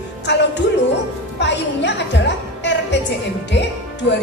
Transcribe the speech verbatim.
Kalau dulu payungnya adalah R P J M D dua ribu